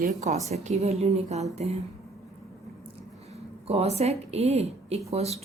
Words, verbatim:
ये कॉसेक की वैल्यू निकालते हैं। कॉसेक ए इक्वल्स